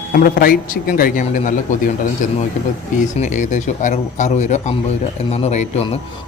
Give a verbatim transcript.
നമ്മുടെ fried chicken കഴിക്കാൻ വേണ്ടി നല്ല കൊതിയുണ്ടായിരുന്നു. ചെന്ന് നോക്കിയപ്പോൾ പീസിന് ഏകദേശം അറു അറുപത് രൂപ അമ്പത് രൂപ എന്നാണ് റേറ്റ് വന്ന്.